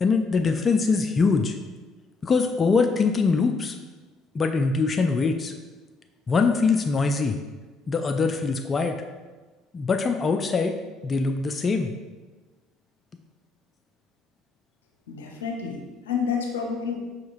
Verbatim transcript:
And the difference is huge because overthinking loops, but intuition waits. One feels noisy, the other feels quiet, but from outside they look the same. Definitely. And that's probably